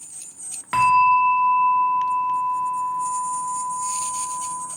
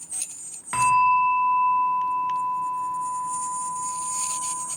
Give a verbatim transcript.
(no speech)